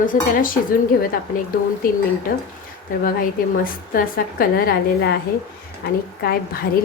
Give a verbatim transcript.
थोडंसं त्याला शिजून घेऊयात आपण एक दोन तीन मिनटं. तर बघा इथे मस्त असा कलर आलेला आहे आणि काय भारी